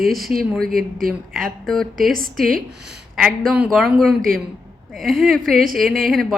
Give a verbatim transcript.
দেশি মুরগির ডিম এত টেস্টি, একদম গরম গরম ডিম ফ্রেশ এনে এখানে